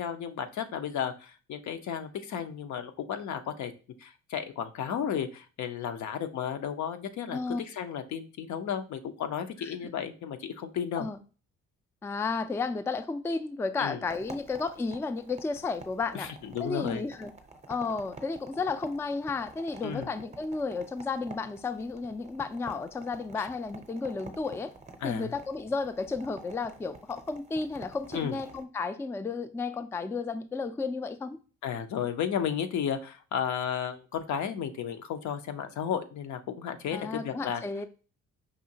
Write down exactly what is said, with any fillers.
theo nhưng bản chất là bây giờ những cái trang tích xanh nhưng mà nó cũng vẫn là có thể, chạy quảng cáo rồi, ờ, làm giả được mà, đâu có nhất thiết là cứ Ờ. tích xanh là tin chính thống đâu. Mình cũng có nói với chị như vậy nhưng mà chị không tin đâu. Ờ. À, thế à, người ta lại không tin với cả Ừm. cái những cái góp ý và những cái chia sẻ của bạn à? Thế Đúng thì rồi. ờ, thế thì cũng rất là không may ha. Thế thì đối với Ừm. cả những cái người ở trong gia đình bạn thì sao? Ví dụ như là những bạn nhỏ ở trong gia đình bạn hay là những cái người lớn tuổi ấy, thì người À. ta có bị rơi vào cái trường hợp đấy là, kiểu, họ không tin hay là không chịu Ừm. nghe con cái khi mà đưa nghe con cái đưa ra những cái lời khuyên như vậy không? À, rồi, với nhà mình ấy thì, ờ, ờ, con cái mình thì mình không cho xem mạng xã hội nên là cũng hạn chế được cái À, cũng việc hạn là chế.